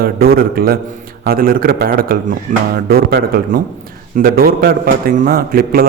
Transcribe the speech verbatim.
Door இருக்குல்ல, அதில் இருக்கிற பேடை கழட்டணும், டோர் பேடை கழட்டணும். இந்த டோர் பேட் பார்த்தீங்கன்னா கிளிப்பில்